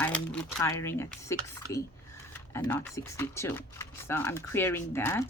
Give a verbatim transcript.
I'm retiring at sixty and not sixty-two. So I'm querying that.